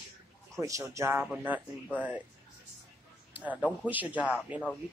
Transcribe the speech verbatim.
quit your job or nothing, but uh, don't quit your job. You know, you